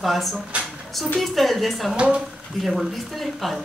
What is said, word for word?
paso, supiste del desamor y le volviste la espalda.